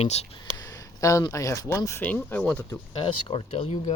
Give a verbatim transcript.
And I have one thing I wanted to ask or tell you guys.